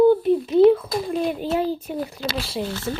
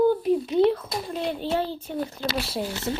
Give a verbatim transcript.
Бібіху, блін, я її цілих треба шесть.